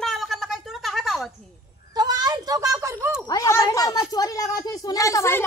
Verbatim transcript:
नाव कर लगा तू काहे गावत ही तो आई तो का करबू अरे बहना में चोरी लगात ही सुने तो भाई